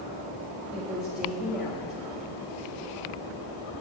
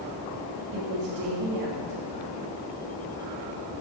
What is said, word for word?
It was day end.